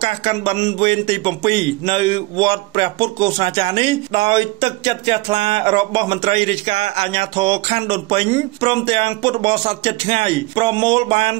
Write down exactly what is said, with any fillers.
các căn bắn viên tì bồng pi nơi vọt bẹp bút cô sa cha ní đòi tức chặt chặt là rọ bò mình tây đi cả à nhà thô khăn đồn pính prom tiang bút bò sạt chặt ngay prom mol ban